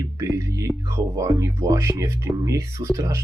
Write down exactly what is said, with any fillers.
byli chowani właśnie w tym miejscu strasznym.